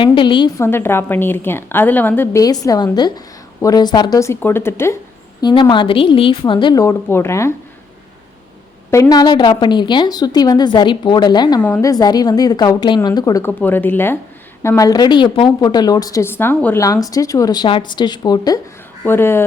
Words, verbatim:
ரெண்டு லீஃப் வந்து ட்ரா பண்ணியிருக்கேன். அதில் வந்து பேஸில் வந்து ஒரு சர்தோசி கொடுத்துட்டு இந்த மாதிரி லீஃப் வந்து லோடு போடுறேன். பெண்ணால் ட்ரா பண்ணியிருக்கேன். சுற்றி வந்து ஜரி போடலை. நம்ம வந்து ஜரி வந்து இதுக்கு அவுட்லைன் வந்து கொடுக்க போகிறதில்ல. நம்ம ஆல்ரெடி எப்போவும் போட்ட லோட் ஸ்டிச் தான். ஒரு லாங் ஸ்டிச் ஒரு ஷார்ட் ஸ்டிச் போட்டு ஒரு